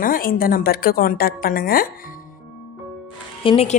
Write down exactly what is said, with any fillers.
இந்த நம்பருக்கு காண்டாக்ட் பண்ணுங்கள். இன்றைக்கி